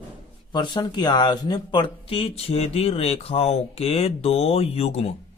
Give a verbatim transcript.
प्रश्न किया है उसने, प्रतिच्छेदी रेखाओं के दो युग्म